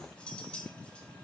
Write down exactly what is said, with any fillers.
(no speech)